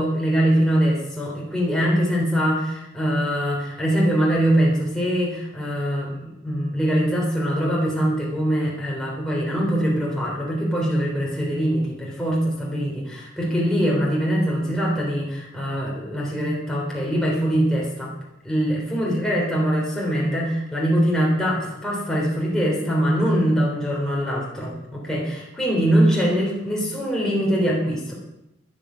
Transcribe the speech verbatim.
legale fino adesso e quindi anche senza, eh, ad esempio, magari io penso se eh, mh, legalizzassero una droga pesante come eh, la cocaina, non potrebbero farlo perché poi ci dovrebbero essere dei limiti per forza stabiliti, perché lì è una dipendenza, non si tratta di eh, la sigaretta, ok, lì vai fuori di testa. Il fumo di sigaretta paradossalmente la nicotina da, fa stare fuori di testa, ma non da un giorno all'altro, ok? Quindi non c'è ne- nessun limite di acquisto.